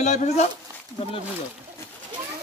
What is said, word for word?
Life में जाओ, life में जाओ।